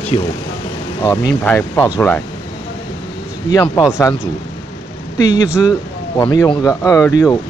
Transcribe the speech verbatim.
九，哦，名牌报出来，一样报三组。第一支我们用个二六